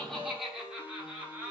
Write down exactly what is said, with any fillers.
(no speech)